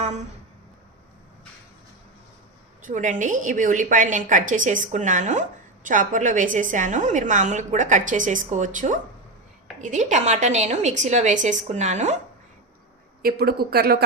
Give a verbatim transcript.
చూడండి, ఇవి ఉల్లిపాయలు నేను కట్ చేసేసుకున్నాను, చాపర్లో వేసేసాను. మీరు మామూలుగా కూడా కట్ చేసేసుకోవచ్చు. ఇది టమాటా నేను మిక్సీలో వేసేసుకున్నాను. ఇప్పుడు కుక్కర్లో